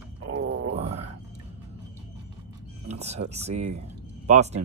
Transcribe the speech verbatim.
Oh. Let's see. Boston.